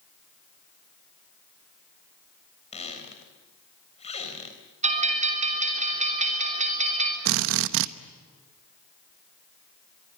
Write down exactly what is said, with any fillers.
(no speech)